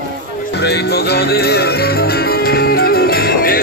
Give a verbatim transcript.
Prej pogody